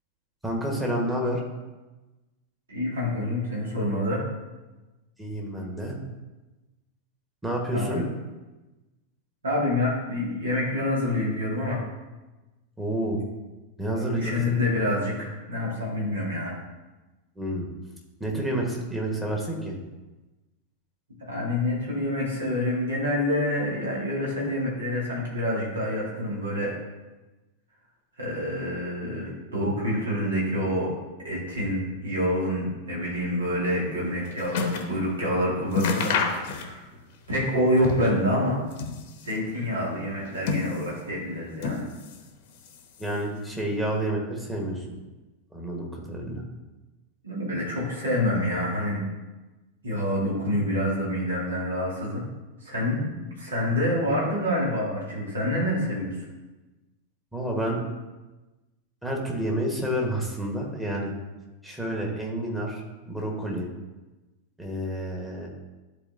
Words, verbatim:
Kanka selam, ne haber? İyi kankacığım seni sormalı. İyiyim ben de. Ne Ne yapıyorsun? yapayım? Ne yapayım ya? Bir yemek falan hazırlayayım diyorum ama Oo, ne hazırlayacaksın? üşendim de birazcık. Ne yapsam bilmiyorum ya. Hmm. Ne tür yemek yemek seversin ki? Yani ne tür yemek severim? Genelde yani yöresel yemeklere sanki birazcık daha yatkınım. Böyle eee, doğu kültüründeki o etin, yağın, ne bileyim böyle gömlek yağları, kuyruk yağları kullanımı. Pek o yok bende ama zeytinyağlı yemekler genel olarak diyebiliriz yani. Yani şey yağlı yemekleri sevmiyorsun. Anladığım kadarıyla. Böyle çok sevmem ya. Hani ya dokunuyor biraz da midemden rahatsızım. Sen sende vardı galiba açılık. Sen neleri seviyorsun? Valla ben her türlü yemeği severim aslında. Yani şöyle enginar, brokoli, ee,